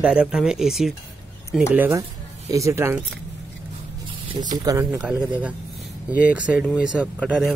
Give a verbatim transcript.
Direct हमें AC निकलेगा, AC trans AC current निकाल के देगा। ये एक साइड में ऐसा कटा रहेगा।